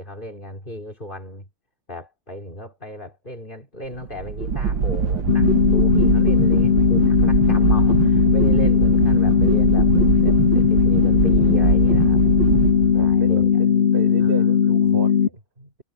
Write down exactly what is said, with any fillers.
เขาเล่นกันพี่ก็ชวนแบบไปถึงก็ไปแบบเล่นกันเล่นตั้งแต่เป็นกีตาร์โปร่งแบบนั่งดูพี่เขาเล่นอะไรเงี้ยคือทักรักจำเอาไม่ได้เล่นเหมือนขั้นแบบไปเรียนแบบเป็นเป็นเทคนิคดนตรีอะไรอย่างเงี้ยนะครับได้เล่นกันไปเรื่อยๆดูคอร์ด